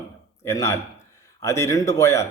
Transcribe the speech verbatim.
എന്നാൽ അത് ഇരുണ്ടുപോയാൽ